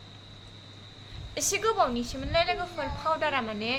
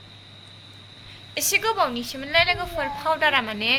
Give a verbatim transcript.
एसे गोबावनिसोमोनलाय लोगोफोर पाउडारा माने